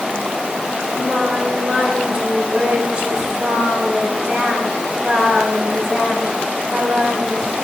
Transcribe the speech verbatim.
My mighty bridge is falling down, falling down, falling down.